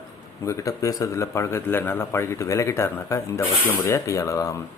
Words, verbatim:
உங்கள்கிட்ட பேசுறதில்ல பழகிறதில்ல நல்லா பழகிட்டு விலகிட்டாருனாக்கா இந்த வசிய முறையை கையாளலாம்.